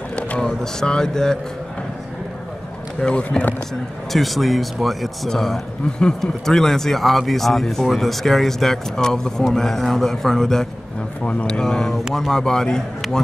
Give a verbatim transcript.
Uh, the side deck. Bear with me, I'm missing two sleeves, but it's uh, the three Lancia, obviously, obviously, for the scariest deck of the format, now the Inferno deck. Inferno, uh, one My Body, one